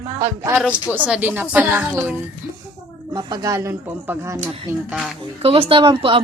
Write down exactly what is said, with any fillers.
Pag-arog po sa dinapanahon, mapagalon po ang paghanap ng kahoy. Kumusta man po ang